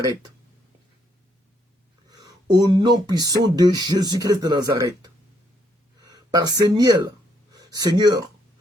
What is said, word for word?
Nazareth. Au nom puissant de Jésus-Christ de Nazareth. Par ces miels, Seigneur,